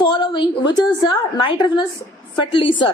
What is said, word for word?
following which is a nitrogenous fertilizer?